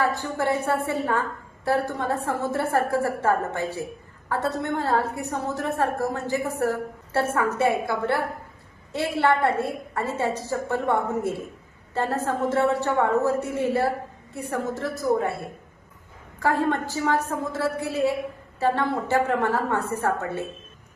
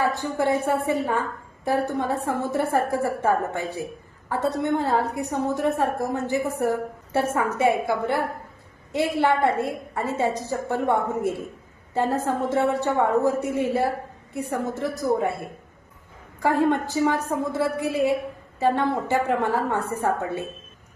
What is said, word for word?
Achieve करायचं असेल ना तर तुम्हाला समुद्रासारखं जगता आलं पाहिजे। आता तुम्ही म्हणाल की समुद्रासारखं म्हणजे कसं, तर सांगते ऐका बरं। एक लाट आली आणि त्याची चप्पल वाहून गेली। त्यानं समुद्रावरच्या वाळूवरती लिहिलं की समुद्र चोर आहे। काही मच्छीमार समुद्रात गेले, त्यांना मोठ्या प्रमाणात मासे सापडले।